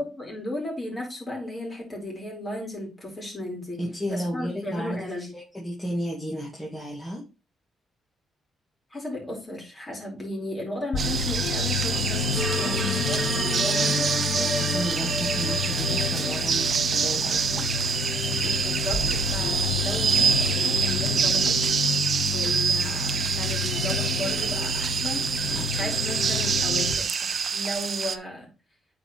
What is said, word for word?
دول بينافسوا بقى اللي هي الحتة دي اللي هي اللاينز البروفيشنال دي. انتي بس لو هما مش جالك بيعملوا عرض في اعلان. الشركة دي تاني يا دينا هترجعي لها؟ حسب الاوفر، حسب يعني الوضع ما كانش مريح قوي عشان ما كانش فيه يعني مجال مجال دلوقتي في مصر بنتطورها من خلال ألسن. بالظبط. فلو المجال ظبطت والسالري ظبط برضه بقى احسن، ساعتها ممكن او لو